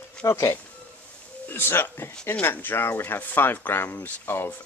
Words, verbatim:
Okay, so in that jar we have five grams of